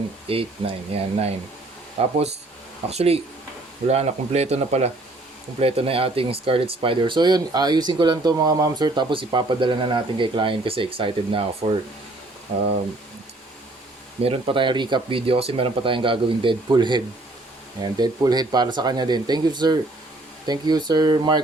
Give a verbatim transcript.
eight, nine. Yan, nine. Tapos, actually, wala na, kumpleto na pala. Kumpleto na yung ating Scarlet Spider. So yun, ayusin ko lang to mga ma'am sir, tapos ipapadala na natin kay client kasi excited na ako for um, meron pa tayong recap video kasi meron pa tayong gagawing Deadpool head. Ayan, Deadpool head para sa kanya din. Thank you sir. Thank you sir Mark